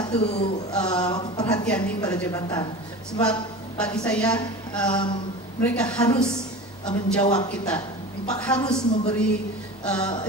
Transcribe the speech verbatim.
Satu uh, perhatian di pada jabatan, sebab bagi saya um, mereka harus uh, menjawab kita, harus memberi uh,